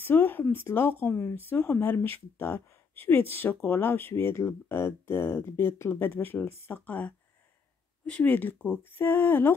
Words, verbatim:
ممسوح ومسلوق وممسوح ومهرمش في الدار، شويه الشوكولا وشويه البيض البيض البيض باش نلصقه وشويه الكوك، ساهله